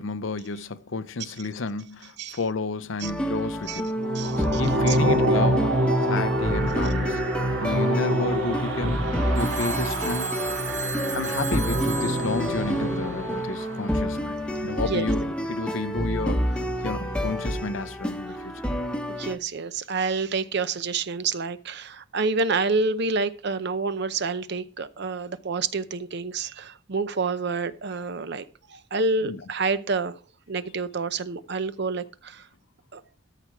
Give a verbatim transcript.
Remember, your subconscious listen, follows, and it grows with you. So keep feeding it love, clarity, and promise. And your inner world will become your greatest strength. I'm happy with this long journey together with this conscious mind, and I hope Yes. you it will be improve your your conscious mind as well in the future. Yes, yes. I'll take your suggestions. Like, uh, even I'll be like, uh, now onwards, I'll take uh, the positive thinkings, move forward. Uh, like, I'll Mm. hide the negative thoughts and I'll go like